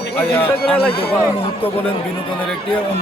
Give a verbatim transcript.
মুহূর্ত বলেন বিনোদনের একটি